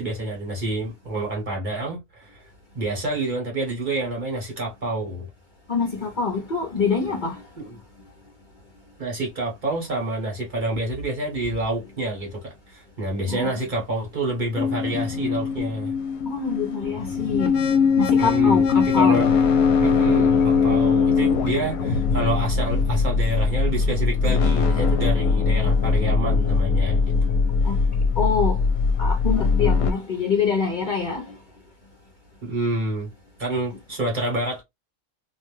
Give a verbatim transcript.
Biasanya ada nasi makan Padang biasa gitu kan, tapi ada juga yang namanya nasi kapau. Oh, nasi kapau itu bedanya apa? Nasi kapau sama nasi Padang biasa itu biasanya di lauknya gitu Kak. Nah biasanya oh. nasi kapau tuh lebih bervariasi lauknya. Oh, lebih variasi. Nasi kapau. Hmm, tapi kalau kapau itu dia kalau asal asal daerahnya lebih spesifik lagi, itu dari daerah Pariaman namanya gitu. Oh, aku ngerti, aku ngerti. Jadi beda daerah ya? Hmm, kan Sumatera Barat